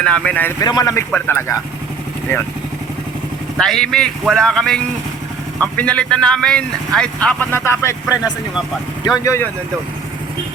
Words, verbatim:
namin ayun, pero malamig pa talaga. Ayun. Tahimik, wala kaming, ang pinalitan namin ay apat na tapet. Pre, nasan yung apat? Yun, yun, yun, nandun.